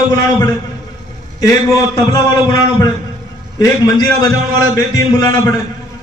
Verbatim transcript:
बुलाना पड़े, एक वो तबला वालों बुलाना पड़े, एक मंजीरा बजाने वाला दो तीन बुलाना पड़े।